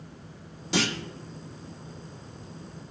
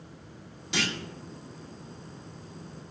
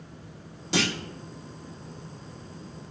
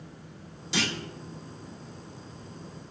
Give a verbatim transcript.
(no speech)